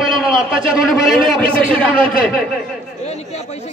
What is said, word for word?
आताच्या दोन्ही बैलांनी आपले पैसे घेऊन जायचे.